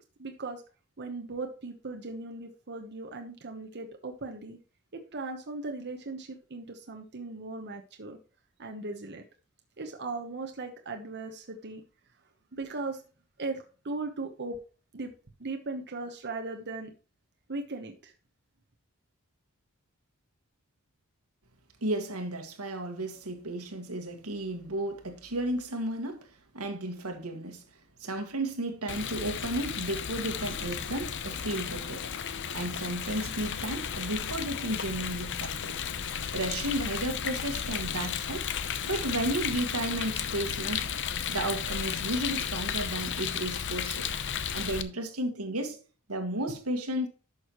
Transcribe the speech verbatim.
because when both people genuinely forgive and communicate openly, it transforms the relationship into something more mature and resilient. It's almost like adversity because a tool to op- deep, deepen trust rather than weaken it. Yes, and that's why I always say patience is a key in both uh, cheering someone up and in forgiveness. Some friends need time to open up before they can help them uh, feel better, and some friends need time before they can genuinely forgive. Rushing either process can backfire, but when you give time and space, you know, the outcome is usually stronger than it is forced. And the interesting thing is, the most patient